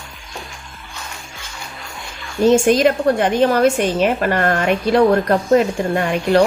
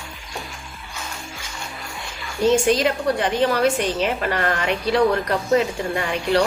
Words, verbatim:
நீங்கள் செய்கிறப்ப கொஞ்சம் அதிகமாகவே செய்யுங்க. இப்போ நான் அரை கிலோ ஒரு கப்பு எடுத்திருந்தேன், அரை கிலோ